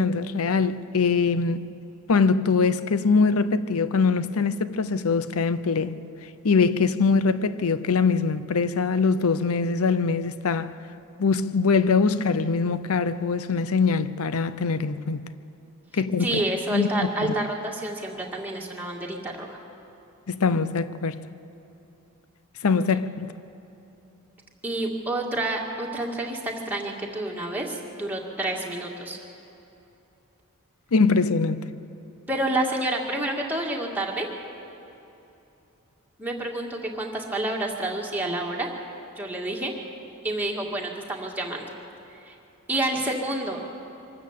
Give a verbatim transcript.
es real. Eh, cuando tú ves que es muy repetido, cuando uno está en este proceso de búsqueda de empleo y ve que es muy repetido, que la misma empresa a los dos meses, al mes, está, vuelve a buscar el mismo cargo, es una señal para tener en cuenta. ¿Qué Sí, cuenta? eso, alta, alta rotación siempre también es una banderita roja. Estamos de acuerdo. Estamos de acuerdo. Y otra, otra entrevista extraña que tuve una vez duró tres minutos. Impresionante. Pero la señora, primero que todo, llegó tarde. Me preguntó que cuántas palabras traducía a la hora. Yo le dije y me dijo, bueno, te estamos llamando. Y al segundo,